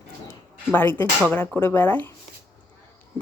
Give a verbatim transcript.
বাড়িতে ঝগড়া করে বেড়ায়।